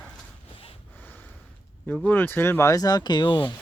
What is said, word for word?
요거를 제일 많이 생각해요.